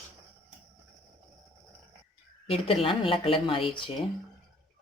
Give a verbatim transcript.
எடுத்துடலாம். நல்லா கலர் மாறிடுச்சு.